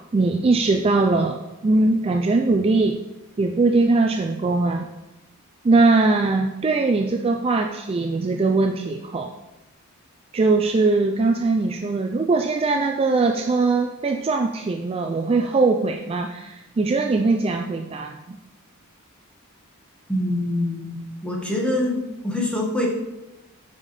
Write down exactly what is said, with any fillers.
你意识到了，嗯，感觉努力也不一定看到成功啊。那对于你这个话题，你这个问题后，就是刚才你说的，如果现在那个车被撞停了，我会后悔吗？你觉得你会怎样回答？嗯，我觉得我会说会，